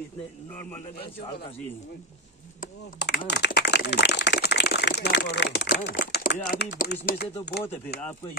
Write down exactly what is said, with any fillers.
इतने नॉर्मल लगे साल का सी इतना करो। हाँ ये अभी इसमें से तो बहुत है, फिर आपको